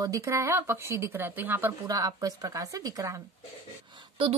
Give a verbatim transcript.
दिख रहा है और पक्षी दिख रहा है। तो यहाँ पर पूरा आपको इस प्रकार से दिख रहा है। तो